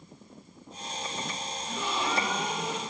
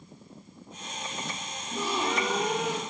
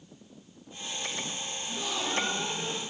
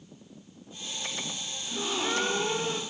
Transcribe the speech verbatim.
(no speech)